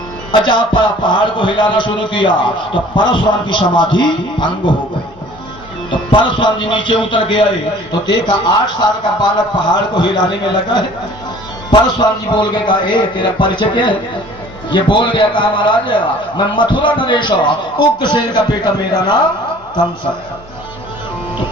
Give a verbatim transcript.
अच्छा पहाड़ को हिलाना शुरू किया तो परशुराम की समाधि भंग हो गई। तो परशुराम जी नीचे उतर गए तो देखा आठ साल का बालक पहाड़ को हिलाने में लगा है। परशुराम जी बोल गए, कहा ए तेरा परिचय क्या है? ये बोल गया, कहा महाराज मैं मथुरा नरेश उग्रसेन का बेटा, मेरा नाम कंस है।